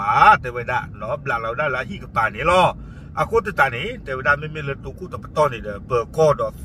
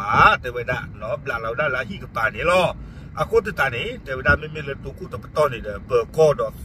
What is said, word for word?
à từ vậy đã nó làเราได้ละที่กับตานี่รออากูติตานี่แต่เวลาไม่มีเรื่องตุกุตะปะตอนี่เด้อเปิดคอดอก